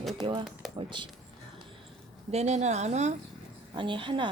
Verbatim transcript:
여기 와. 옳지. 내내는 안 와? 아니 하나